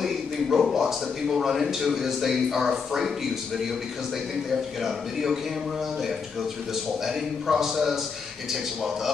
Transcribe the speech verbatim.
The, the roadblocks that people run into is they are afraid to use video because they think they have to get out a video camera, they have to go through this whole editing process, it takes a while to